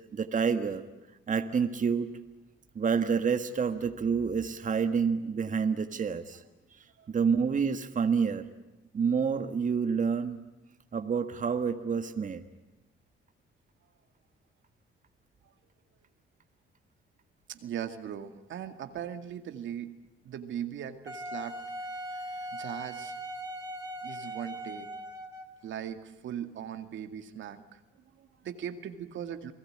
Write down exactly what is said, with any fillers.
the tiger, acting cute, while the rest of the crew is hiding behind the chairs. The movie is funnier, more you learn about how it was made. Yes, bro. And apparently the lead, the baby actor slapped Jazz is one take, like full on baby smack. They kept it because it